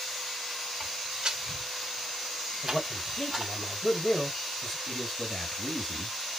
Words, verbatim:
What you're thinking, I'm like, good will, it is for that reason.